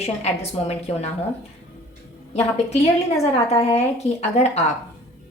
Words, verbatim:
At this moment क्यों ना हो। यहाँ पे क्लियरली नज़र आता है कि अगर आप